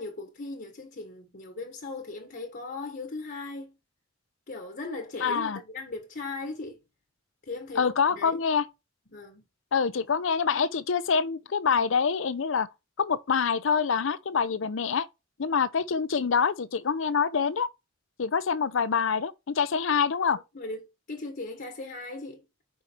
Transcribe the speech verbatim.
nhiều cuộc thi, nhiều chương trình, nhiều game show thì em thấy có Hiếu thứ hai, kiểu rất là trẻ nhưng mà À, tài năng đẹp trai ấy chị. Thì em thấy có ừ, bạn có có đấy. nghe. Vâng. Ừ, chị có nghe nhưng mà ấy, chị chưa xem cái bài đấy, hình như là có một bài thôi là hát cái bài gì về mẹ ấy. Nhưng mà cái chương trình đó thì chị có nghe nói đến đó, chị có xem một vài bài đó, anh trai say hi đúng không? Rồi đến cái chương trình anh trai xê hai ấy chị.